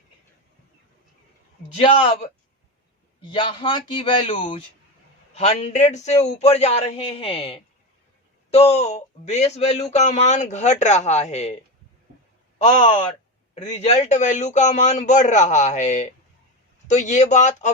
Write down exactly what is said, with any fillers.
जब यहाँ की वैल्यूज हंड्रेड से ऊपर जा रहे हैं तो बेस वैल्यू का मान घट रहा है और रिजल्ट वैल्यू का मान बढ़ रहा है। तो ये बात